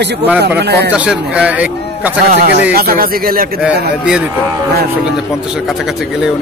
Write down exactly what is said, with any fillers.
পঞ্চাশের কাছাকাছি গেলে কাছাকাছি গেলে দিয়ে দিতেন পঞ্চাশের কাছাকাছি গেলে